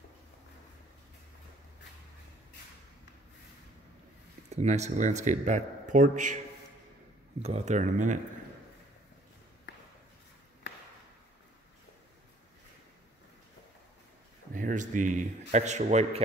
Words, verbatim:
It's a nice landscape back porch. I'll go out there in a minute. And here's the extra white